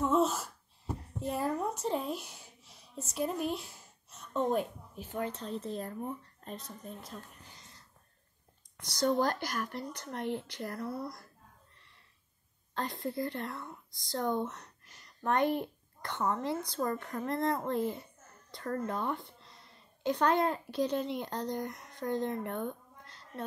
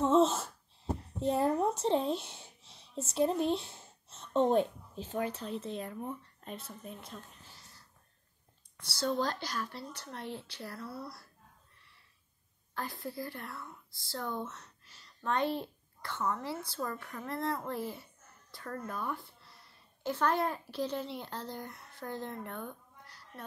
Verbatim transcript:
Oh, the animal today is gonna be. Oh wait, before I tell you the animal, I have something to tell you. So what happened to my channel? I figured out. So my comments were permanently turned off. If I get any other further note.